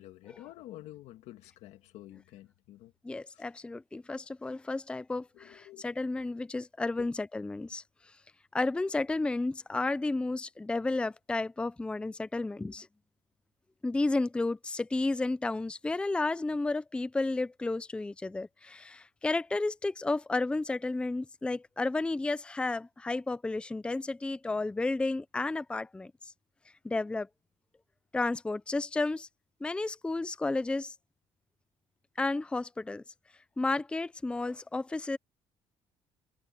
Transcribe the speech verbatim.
elaborate, or what do you want to describe so you can, you know? Yes, absolutely. First of all, first type of settlement, which is urban settlements. Urban settlements are the most developed type of modern settlements. These include cities and towns where a large number of people live close to each other. Characteristics of urban settlements, like urban areas have high population density, tall building and apartments, developed transport systems, many schools, colleges and hospitals, markets, malls, offices